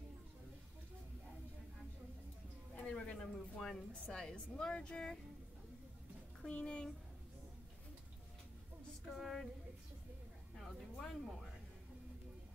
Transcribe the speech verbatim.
And then we're gonna move one size larger. Cleaning. Discard. And I'll do one more.